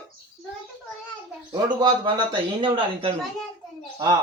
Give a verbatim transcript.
road పోవద్దు బండి వస్తా ఈయనే ఉండాలి ఇంత